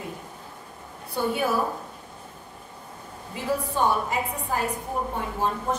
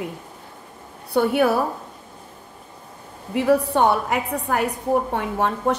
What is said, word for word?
So here we will solve exercise four point one question.